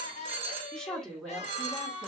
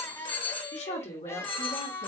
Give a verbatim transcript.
You shall do, Will. We want